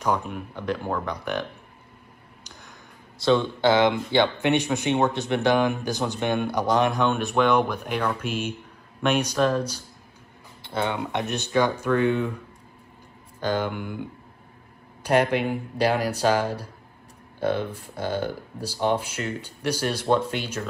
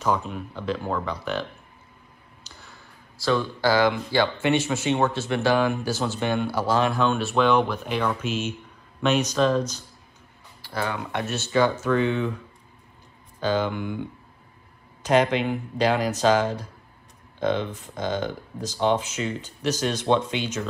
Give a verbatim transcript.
talking a bit more about that. So, um, yeah, finished machine work has been done. This one's been a line honed as well with A R P main studs. Um, I just got through um, tapping down inside of uh, this offshoot. This is what feeds your